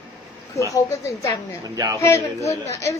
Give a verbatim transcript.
คือเขาก็จริงจังเนี่ยให้มันขึ้นนะเอ้